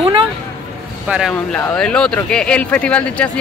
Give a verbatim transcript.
uno para un lado del otro, que el Festival de Jazz